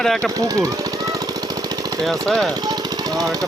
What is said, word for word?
এটা একটা পুকুর ঠিক আছে, একটা